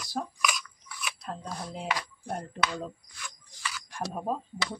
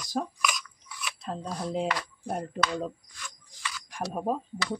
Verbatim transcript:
ঠাণ্ডা হ'লে লাড়ুটো অলপ ভাল হ'ব বহুত